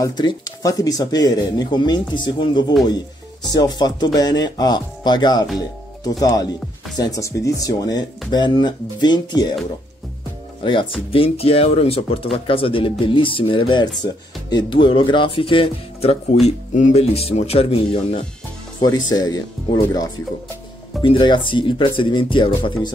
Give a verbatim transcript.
altri. Fatemi sapere nei commenti secondo voi se ho fatto bene a pagarle totali senza spedizione ben venti euro. Ragazzi, venti euro, mi sono portato a casa delle bellissime reverse e due olografiche, tra cui un bellissimo Charmeleon fuori serie olografico. Quindi ragazzi, il prezzo è di venti euro, fatemi sapere.